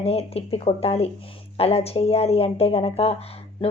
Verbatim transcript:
నే తిప్పి కొట్టాలి. అలా చెయ్యాలి అంటే గనక